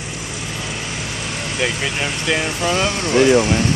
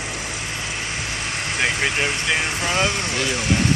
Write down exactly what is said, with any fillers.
Take a picture of it standing in front of it? Or video, what? Man.